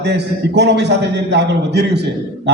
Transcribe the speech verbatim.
દેશ ઇકોનોમી સાથે જે રીતે આગળ વધી રહ્યું છે